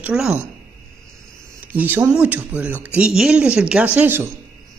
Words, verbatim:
otro lado. Y son muchos, pues, lo, y, y él es el que hace eso.